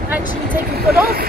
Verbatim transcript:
actually take your foot off.